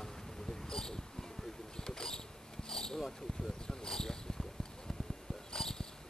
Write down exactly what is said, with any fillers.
All I talk to her son is the office.